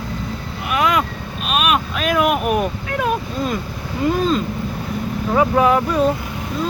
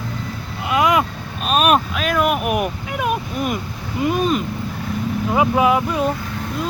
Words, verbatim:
Ah, ah, ayun o, oh, ayun o, mm, mm, sarap, grabe o.